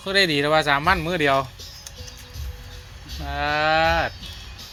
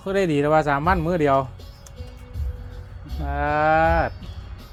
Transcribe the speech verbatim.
ก็ได้ดีแต่ว่าสามพันมื้อเดียวอ่า